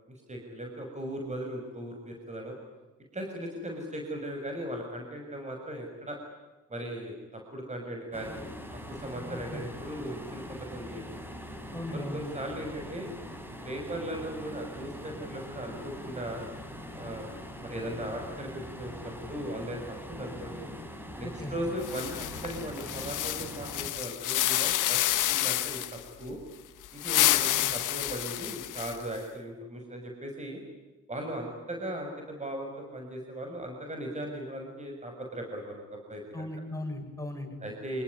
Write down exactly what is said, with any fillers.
Mistake లేకపోతే ఒక ఊరు బదులు ఇంకో ఊరు పేరు చదవడం. ఇట్లా చిన్న చిన్న మిస్టేక్స్ ఉండేవి గానీ, వాళ్ళ కంటెంట్‌లో మాత్రం ఎక్కడ మరి తప్పుడు కంటెంట్ గానీ, తప్పుడు సమాచారం గానీ ఎప్పుడూ తిరగకుండా ఉండేది. కొన్ని కొన్ని అవునవును. సార్లేంటంటే పేపర్‌లలో గూడా న్యూస్ పేపర్‌లో కూడా అనుకోకుండా ఆహ్, మరి ఏదన్నా ఆర్టికల్ పెట్టుకొచ్చినప్పుడు అందులో తప్పుందనుకోండి. ఓకే. నెక్స్ట్ రోజు వాళ్ళు ఖచ్చితంగా వాళ్ళు సమాచారంతో పాటు చెప్పేవాళ్ళు. ఏంటిదో ఫస్ట్ ఇది తప్పు. ఇది కొంచెం తప్పుగా చదివింది. ఇది కాదు యాక్చువల్ ఇన్ఫర్మేషన్ అని చెప్పేసి వాళ్ళు అంతగా అంకిత భావంతో పనిచేసేవాళ్ళు. అంతగా నిజాన్ని ఇవ్వడానికి తాపత్రయపడేవాళ్ళు ఒకప్పుడైతే గనక. అవునండి. అవునండి. అవునండి. అయితే